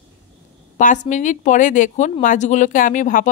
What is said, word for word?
পাঁচ মিনিট পরে দেখুন মাছগুলোকে আমি ভাপা